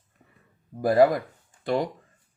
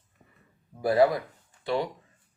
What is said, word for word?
બરાબર. તો